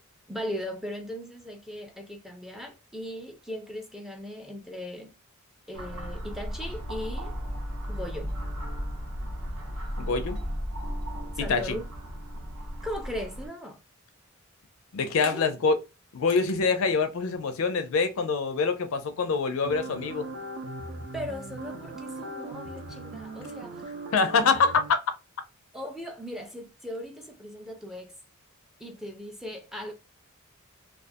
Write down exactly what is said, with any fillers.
Válido, pero entonces hay que, hay que cambiar. ¿Y quién crees que gane entre eh, Itachi y Goyo? Goyo. Itachi. Satoru. ¿Cómo crees? No. ¿De qué hablas? Go- Goyo sí se deja llevar por sus emociones. Ve cuando ve lo que pasó cuando volvió a ver a su amigo. Pero solo porque es un novio, chinga. O sea, obvio, mira, si, si ahorita se presenta tu ex y te dice algo,